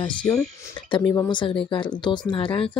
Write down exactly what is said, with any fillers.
También vamos a agregar dos naranjas.